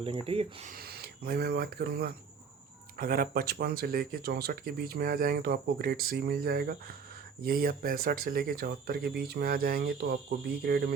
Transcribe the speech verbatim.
लेंगे, ठीक है भाई। मैं बात करूँगा अगर आप पचपन से लेके चौंसठ के बीच में आ जाएंगे तो आपको ग्रेड सी मिल जाएगा। यही आप पैंसठ से लेके चौहत्तर के बीच में आ जाएंगे तो आपको बी ग्रेड